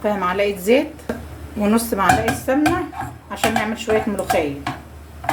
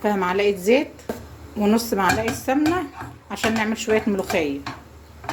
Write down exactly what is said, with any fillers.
فيها معلقه زيت ونص معلقه سمنه عشان نعمل شويه ملوخيه.